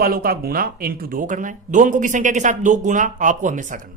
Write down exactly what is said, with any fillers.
वालों का गुणा इंटू दो करना है। दो अंकों की संख्या के साथ दो गुणा आपको हमेशा करना है।